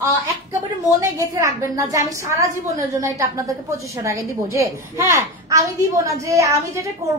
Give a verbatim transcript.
একেবারে মনে গেঁথে রাখবেন না যে আমি সারা জীবনের জন্য এটা আপনাদেরকে পঁচিশশো টাকা দিব, যে হ্যাঁ আমি দিব না, যে আমি যেটা করবো